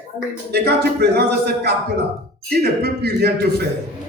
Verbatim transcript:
Et quand tu présentes cette carte-là, il ne peut plus rien te faire.